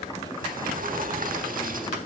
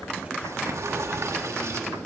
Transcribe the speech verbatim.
(no speech)